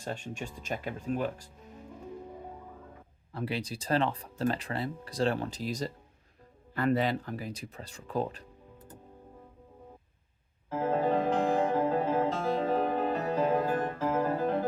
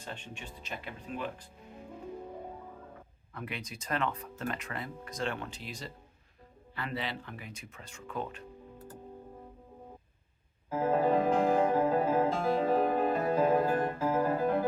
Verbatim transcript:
session just to check everything works. I'm going to turn off the metronome because I don't want to use it, and then I'm going to press record.